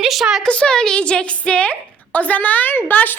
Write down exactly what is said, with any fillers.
Şimdi şarkı söyleyeceksin. O zaman başla.